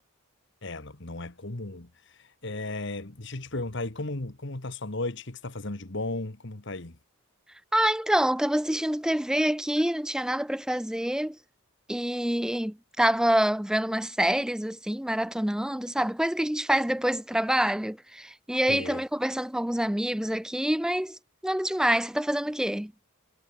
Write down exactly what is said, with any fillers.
É, não, não é comum. É, deixa eu te perguntar aí, como, como tá a sua noite? O que que você tá fazendo de bom? Como tá aí? Ah, então, eu tava assistindo T V aqui, não tinha nada pra fazer e tava vendo umas séries assim, maratonando, sabe? Coisa que a gente faz depois do trabalho. E aí também Sei. conversando com alguns amigos aqui, mas nada demais. Você tá fazendo o quê?